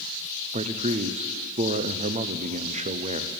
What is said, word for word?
By degrees, Flora and her mother began to show wear.